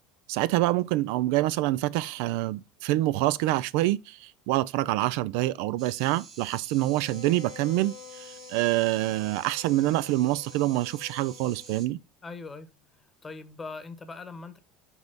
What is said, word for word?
ساعتها بقى ممكن أقوم جاي مثلًا فاتح فيلم وخلاص كده عشوائي، وأقعد أتفرّج على عشر دقايق أو ربع ساعة، لو حسيت إن هو شدّني باكمّل، آآ أحسن من إن أنا أقفل المنصة كده وما أشوفش حاجة خالص، فاهمني؟ أيوه، أيوه. طيب أنت بقى لمّا أنت